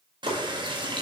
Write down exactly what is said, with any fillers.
(no speech)